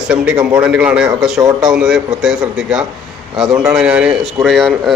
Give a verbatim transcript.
S M D കമ്പോണൻറ്റുകളാണ് ഒക്കെ short ആവുന്നത് പ്രത്യേകം ശ്രദ്ധിക്കുക. അതുകൊണ്ടാണ് ഞാൻ സ്ക്രൂ ചെയ്യാൻ